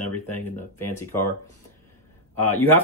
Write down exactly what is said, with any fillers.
everything in the fancy car. Uh, you have